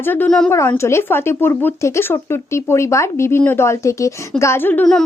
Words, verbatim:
গাজর দু নম্বর অঞ্চলে ফতেপুর বুথ থেকে সত্তরটি পরিবার, বিভিন্ন দল থেকে গাজর দু নম্বর